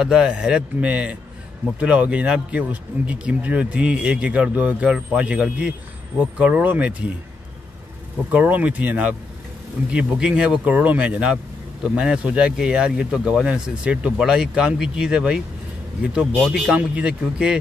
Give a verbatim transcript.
ज़्यादा हैरत में मुब्तला हो गई जनाब कि उस उनकी कीमतें जो थी एक एकड़ दो एकड़ पाँच एकड़ की वो करोड़ों में थी, वो करोड़ों में थी जनाब। उनकी बुकिंग है वो करोड़ों में है जनाब। तो मैंने सोचा कि यार ये तो गवर्नर सेट तो बड़ा ही काम की चीज़ है भाई, ये तो बहुत ही काम की चीज़ है, क्योंकि